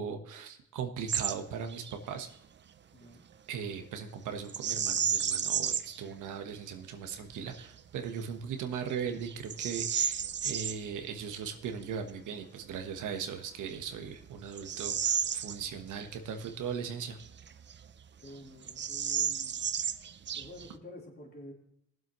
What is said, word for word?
complicado para mis papás, eh, pues en comparación con mi hermano. Mi hermano tuvo una adolescencia mucho más tranquila, pero yo fui un poquito más rebelde y creo que eh, ellos lo supieron llevar muy bien y pues gracias a eso es que soy un adulto funcional. ¿Qué tal fue tu adolescencia? Qué bueno, qué bueno escuchar eso porque